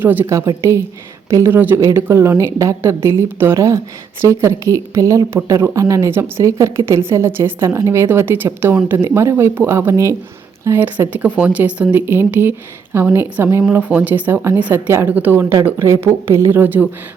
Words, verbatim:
రోజు కాబట్టి పెళ్లి రోజు వేడుకల్లోనే డాక్టర్ దిలీప్ ద్వారా శ్రీకర్కి పిల్లలు పుట్టరు అన్న నిజం శ్రీకర్కి తెలిసేలా చేస్తాను అని వేదవతి చెప్తూ ఉంటుంది. మరోవైపు అవని లాయర్ సత్యకు ఫోన్ చేస్తుంది. ఏంటి అవని సమయంలో ఫోన్ చేశావు అని సత్య అడుగుతూ ఉంటాడు. రేపు పెళ్లి రోజు